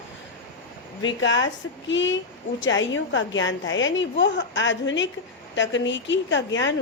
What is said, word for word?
विकास की ऊंचाइयों का ज्ञान था, यानी वो आधुनिक तकनीकी का ज्ञान